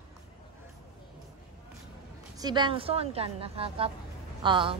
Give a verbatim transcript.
สีแบ่งโซนกันนะคะกับเอ่อ